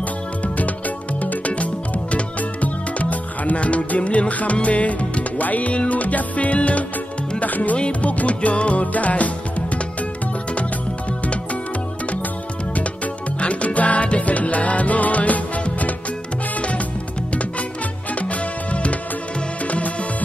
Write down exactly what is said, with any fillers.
xanaa nu jëm leen xàmmee waaye lu jafe la ndax ñooy bokku jootaay en tout cas defet la nooy